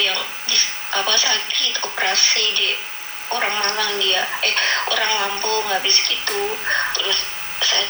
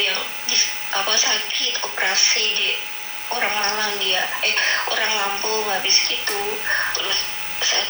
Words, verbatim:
yang apa sakit operasi di orang Malang dia eh orang Lampung habis gitu terus saya